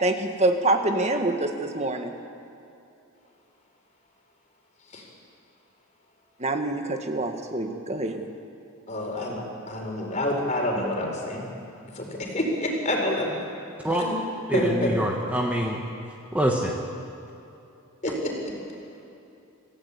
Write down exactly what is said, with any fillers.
Thank you for popping in with us this morning. Now I'm going to cut you off, sweetie. Go ahead. Uh, I don't, I don't know. I, I don't know what I was saying. It's okay. I don't know. Well, in New York, I mean, listen.